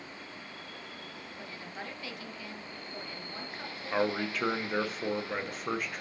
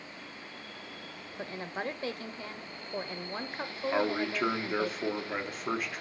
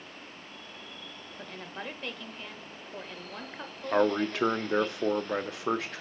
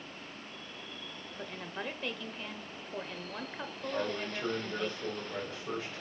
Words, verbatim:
Put in a buttered baking pan, pour in one cupful of water. Are returned therefore by the first